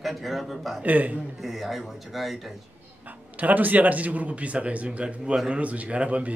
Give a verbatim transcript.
kati karape pale eh eh aiwa chakaita icho takatosiya katiti kuri kupisa kaizvo ngati vanhu vanozodyara pamberi